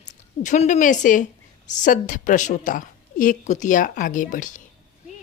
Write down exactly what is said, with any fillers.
झुंड में से सद्ध प्रसूता एक कुतिया आगे बढ़ी।